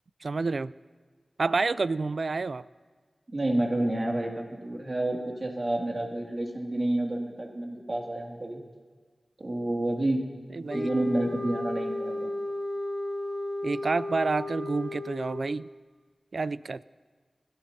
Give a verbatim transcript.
समझ रहे हो? आप आए हो कभी मुंबई, आए हो आप? नहीं, मैं कभी नहीं आया भाई, काफी दूर है और कुछ ऐसा मेरा कोई रिलेशन भी नहीं है उधर में ताकि मैं उनके पास आया हूँ कभी। तो अभी नहीं भाई, जीवन में मेरा कभी आना नहीं हुआ है उधर। एक आध बार आकर घूम के तो जाओ भाई, क्या दिक्कत।